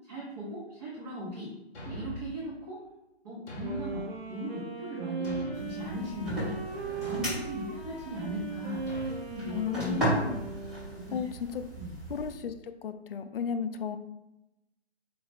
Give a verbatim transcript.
잘 보고 잘 돌아오기 이렇게 해놓고 뭐 뭔가 너무 목표를 많이 두지 않으시는 게 편하지 않을까. 어 진짜 그럴 수 있을 것 같아요. 왜냐면 저